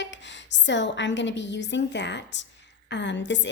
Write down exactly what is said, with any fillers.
So I'm going to be using that. Um, this